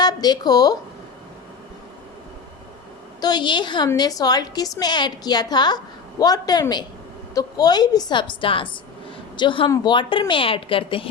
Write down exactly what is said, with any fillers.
आप देखो तो ये हमने सॉल्ट किस में ऐड किया था, वाटर में। तो कोई भी सब्सटेंस जो हम वाटर में ऐड करते हैं